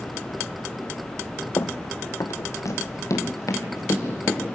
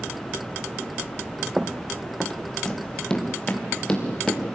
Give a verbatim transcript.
(no speech)